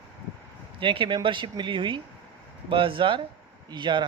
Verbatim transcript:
जंहिंखे मेंबरशिप मिली हुई ॿ हज़ार यारहं